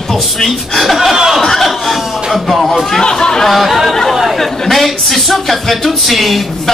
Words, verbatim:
poursuivre. Bon, ok. Euh, mais c'est sûr qu'après toutes ces